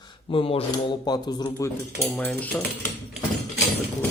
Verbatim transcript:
Ми можемо лопату зробити поменше.